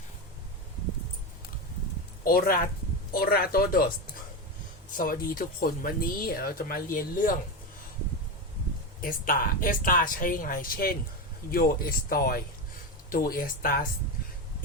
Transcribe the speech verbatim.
โอราโอราโตโดสสวัสดีทุกคนวันนี้เราจะมาเรียนเรื่องเอสตาเอสตาใช้ยังไงเช่นโยเอสตอยตูเอสตาส